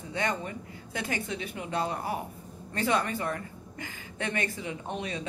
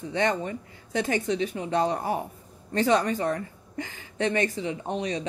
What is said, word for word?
to that one. So that takes an additional dollar off. I mean, so I mean, sorry, that makes it an, only a